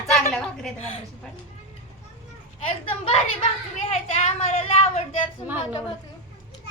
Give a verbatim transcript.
चांगल्या भाकरी आहेत मात्र पण एकदम भारी भाकरी आहे त्या आम्हाला आवडतात सुमाच्या भाकरी